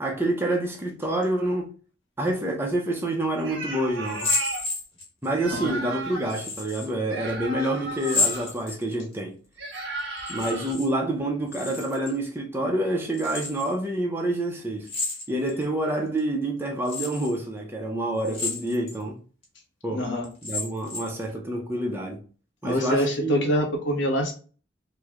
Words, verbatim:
aquele que era de escritório, não, refe, as refeições não eram muito boas, não. Mas assim, dava pro gasto, tá ligado? Era bem melhor do que as atuais que a gente tem. Mas o, o lado bom do cara trabalhar no escritório é chegar às nove e ir embora às dezesseis. E ele tem o horário de, de intervalo de almoço, né? Que era uma hora todo dia, então, pô, uhum. dava uma, uma certa tranquilidade. Mas você era escritor que... que dava pra comer lá